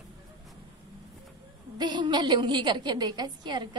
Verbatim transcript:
देख मैं लूंगी करके देखा इसकी हरकत।